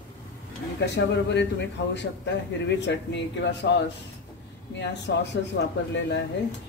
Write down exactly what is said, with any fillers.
आणि कशाबरोबरही तुम्ही खाऊ शकता, हिरवी चटणी किंवा सॉस. मी आज सॉसच वापरलेला आहे.